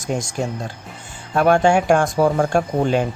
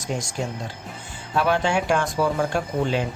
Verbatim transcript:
इसके अंदर। अब आता है ट्रांसफार्मर का कूलेंट।